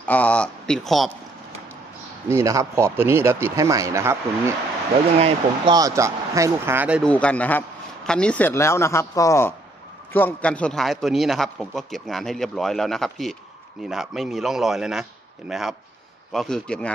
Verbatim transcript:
ติดขอบนี่นะครับขอบตัวนี้เดี๋ยวติดให้ใหม่นะครับตรงนี้เดี๋ยวยังไงผมก็จะให้ลูกค้าได้ดูกันนะครับคันนี้เสร็จแล้วนะครับก็ช่วงกันสุดท้ายตัวนี้นะครับผมก็เก็บงานให้เรียบร้อยแล้วนะครับพี่นี่นะครับไม่มีร่องรอยเลยนะเห็นไหมครับก็คือเก็บงาน